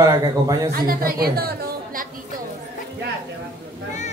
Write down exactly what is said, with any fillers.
Para que acompañe a su hija. Anda trayendo los platitos. Ya, te va a explotar.